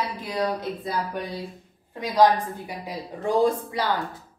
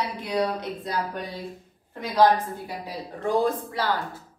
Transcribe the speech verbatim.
And give example from your gardens if you can tell. Rose plant.